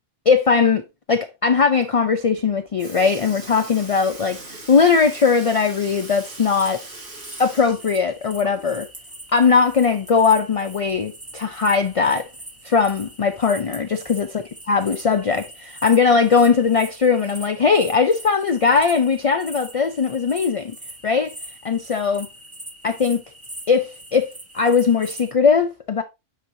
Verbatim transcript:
if I'm like, I'm having a conversation with you, right? And we're talking about like literature that I read that's not appropriate or whatever. I'm not gonna go out of my way to hide that from my partner just because it's like a taboo subject. I'm gonna like go into the next room and I'm like, hey, I just found this guy and we chatted about this and it was amazing, right? And so I think if if I was more secretive about